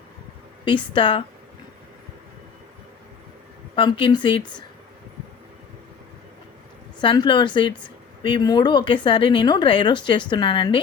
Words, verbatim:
పిస్తా, pumpkin seeds, sunflower seeds, ఇవి మూడు ఒకేసారి నేను డ్రై రోస్ట్ చేస్తున్నానండి.